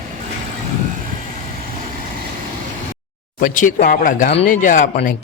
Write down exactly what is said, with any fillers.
પછી તો આપણા ગામની જ આપણને